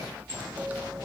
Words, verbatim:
(no speech)